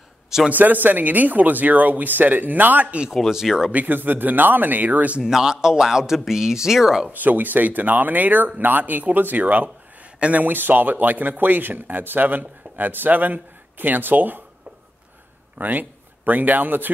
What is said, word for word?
So instead of setting it equal to zero, we set it not equal to zero because the denominator is not allowed to be zero. So we say denominator not equal to zero, and then we solve it like an equation. Add seven, add seven, cancel, right? Bring down the two